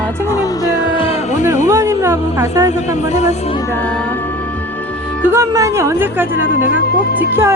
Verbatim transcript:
아, 친구님들 오늘 우먼인 러브 가사 해석 한번 해봤습니다. 그것만이 언제까지라도 내가 꼭 지켜야